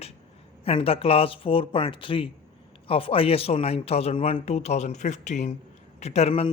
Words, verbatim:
and the clause four point three of I S O nine thousand one two thousand fifteen determine